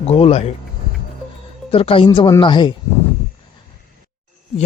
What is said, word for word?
घोल आहे. तर काहींचं म्हणणं आहे